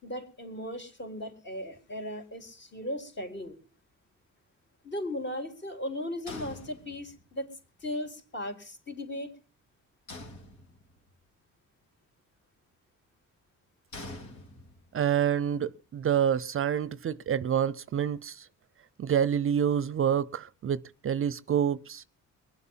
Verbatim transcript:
that emerged from that e- era is, you know, staggering. The Mona Lisa alone is a masterpiece that still sparks the debate. And the scientific advancements, Galileo's work with telescopes,